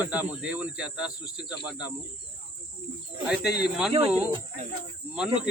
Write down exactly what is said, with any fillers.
పడ్డాము, దేవుని చేత సృష్టించబడ్డాము. అయితే ఈ మన్ను మన్ను